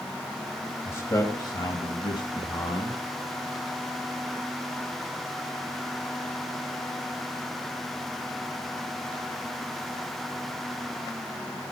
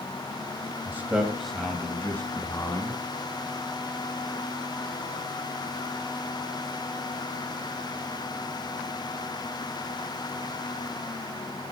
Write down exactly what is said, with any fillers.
The scope sounded just behind.